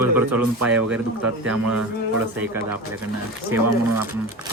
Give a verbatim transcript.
दिवसभर चालून पाय वगैरे दुखतात, त्यामुळं थोडंसं एखादं आपल्याकडनं सेवा म्हणून आपण